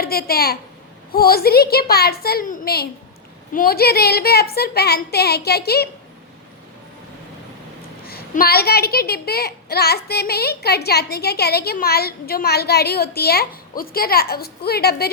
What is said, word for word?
कर देते हैं। होजरी के पार्सल में मोजे रेलवे अफसर पहनते हैं क्या कि मालगाड़ी के डिब्बे रास्ते में ही कट जाते हैं। क्या कह रहे हैं कि माल जो मालगाड़ी होती है उसके उसके डब्बे